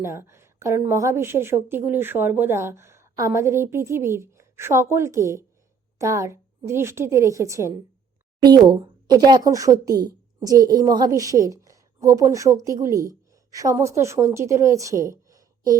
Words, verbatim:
না, কারণ মহাবিশ্বের শক্তিগুলি সর্বদা আমাদের এই পৃথিবীর সকলকে তার দৃষ্টিতে রেখেছেন। প্রিয়, এটা এখন সত্যি যে এই মহাবিশ্বের গোপন শক্তিগুলি সমস্ত সঞ্চিত রয়েছে এই